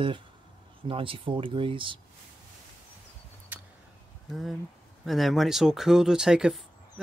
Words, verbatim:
ninety-four degrees. Um, and then when it's all cooled, we'll take a